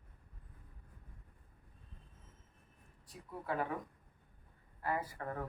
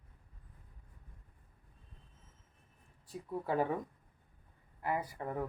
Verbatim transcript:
చిక్కు colour, ash colour.